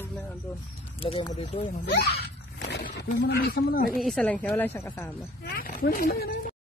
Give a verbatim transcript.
Andun. Lagay mo dito yung hambili. Pwede mo na, bilisan mo na. Nag-iisa lang siya, wala siyang kasama. Pwede mo na,